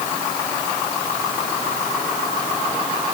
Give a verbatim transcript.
(no speech)